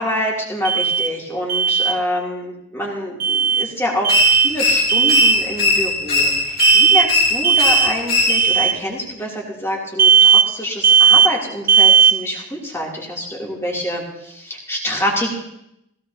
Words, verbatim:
Arbeit immer wichtig und, ähm, man ist ja auch viele Stunden im Büro. Wie merkst du da eigentlich oder erkennst du besser gesagt so 'n toxisches Arbeitsumfeld ziemlich frühzeitig? Hast du irgendwelche Strategien